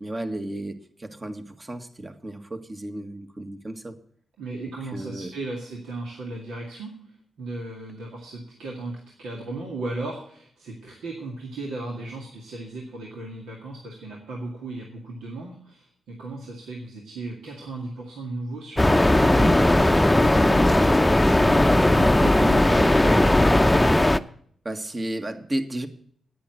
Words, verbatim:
Mais ouais, les quatre-vingt-dix pour cent c'était la première fois qu'ils faisaient une une colonie comme ça. Mais et Donc comment ça se heu fait là? C'était un choix de la direction de d'avoir ce t cadre cadrement ou alors c'est très compliqué d'avoir des gens spécialisés pour des colonies de vacances parce qu'il y en a pas beaucoup et il y a beaucoup de demandes? Et comment ça se fait que vous étiez, heu, quatre-vingt-dix pour cent de nouveaux sur Bah, c'est bah, dé déj